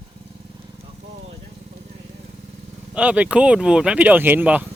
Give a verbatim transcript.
เออไปคูดบูดไหมพี่ดองเห็นบ่